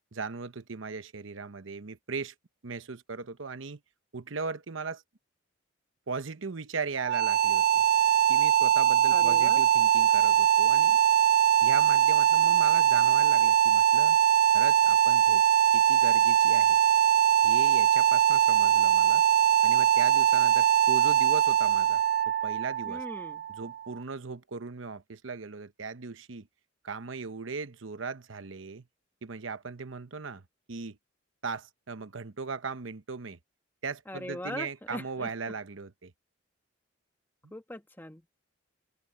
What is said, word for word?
जाणवत होती माझ्या शरीरामध्ये. मी फ्रेश महसूस करत होतो आणि उठल्यावरती मला पॉझिटिव्ह विचार यायला लागले होते, की मी स्वतःबद्दल अरे वाह! पॉझिटिव्ह थिंकिंग करत होतो आणि ह्या माध्यमातून मग मला जाणवायला लागलं, की म्हटलं खरंच आपण झोप किती गरजेची आहे. हे याच्यापासून समजलं मला आणि मग त्या दिवसानंतर तो जो दिवस होता माझा, तो पहिला दिवस. हं. झोप पूर्ण झोप करून मी ऑफिसला गेलो. तर त्या दिवशी कामं एवढे जोरात झाले, की म्हणजे आपण ते म्हणतो ना, की तास अ, मग घंटो का काम मिनटों में. त्याच अरे वाह! पद्धतीने कामं व्हायला लागले होते. खूपच छान.